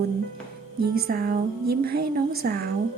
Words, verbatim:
หญิงสาวยิ้มให้น้องสาว